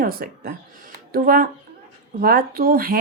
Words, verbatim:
हो सकता। तो वह वह तो है